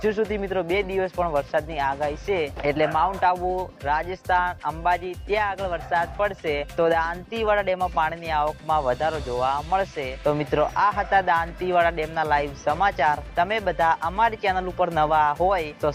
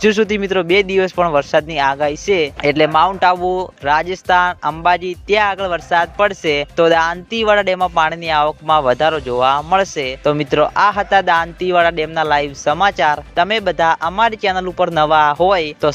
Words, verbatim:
હજુ સુધી મિત્રો બે દિવસ પણ વરસાદની આગાહી છે, એટલે માઉન્ટ આબુ, રાજસ્થાન, અંબાજી ત્યાં આગળ વરસાદ પડશે તો દાંતીવાડા ડેમમાં પાણીની આવકમાં વધારો જોવા મળશે। તો મિત્રો આ હતા દાંતીવાડા ડેમના લાઈવ સમાચાર। તમે બધા અમારી ચેનલ ઉપર નવા હોય તો